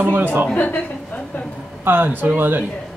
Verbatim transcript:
もの良さあ、何それは何